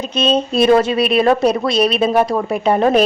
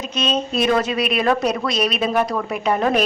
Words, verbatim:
ఈ రోజు వీడియోలో పెరుగు ఏ విధంగా తోడు పెట్టాలో